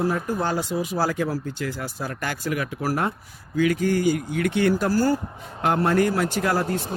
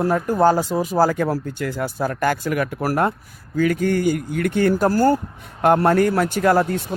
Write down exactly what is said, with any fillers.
ఉన్నట్టు వాళ్ళ సోర్స్ వాళ్ళకే పంపించేసేస్తారు ట్యాక్సీలు కట్టకుండా. వీడికి వీడికి ఇన్కమ్ మనీ మంచిగా అలా తీసుకున్న